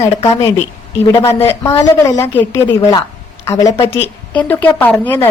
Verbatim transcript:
നടക്കാൻ വേണ്ടി ഇവിടെ വന്ന് മാലകളെല്ലാം കെട്ടിയത് ഇവളാ. അവളെപ്പറ്റി എന്തൊക്കെയാ പറഞ്ഞെന്ന്